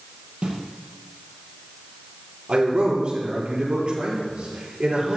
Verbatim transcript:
I arose and argued about trifles in a high